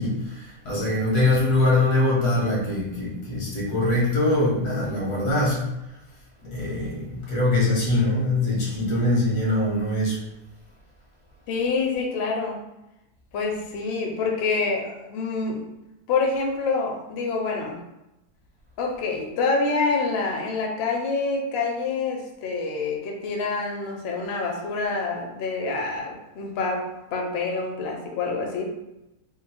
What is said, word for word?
Hasta que no tengas un lugar donde botarla que, que, que esté correcto, nada, la guardas. Eh, creo que es así, ¿no? Desde chiquito le enseñan a uno eso. Sí, sí, claro. Pues sí, porque, mm, por ejemplo, digo, bueno, ok, todavía en la, en la calle, calle, este, que tiran, no sé, una basura de ah, un pa- papel o un plástico o algo así.